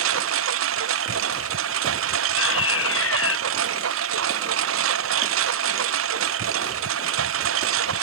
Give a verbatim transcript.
(no speech)